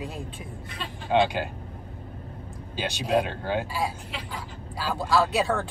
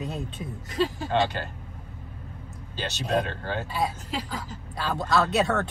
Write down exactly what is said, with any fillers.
behave too. Okay. Yeah, she better, right? I, I, I'll get her